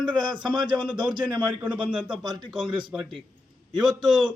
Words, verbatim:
ಸಮಾಜವನ್ನು ದೌರ್ಜನ್ಯ ಮಾಡಿಕೊಂಡು ಬಂದಂಥ ಪಾರ್ಟಿ ಕಾಂಗ್ರೆಸ್ ಪಾರ್ಟಿ. ಇವತ್ತು